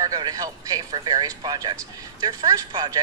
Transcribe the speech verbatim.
Fargo to help pay for various projects. Their first project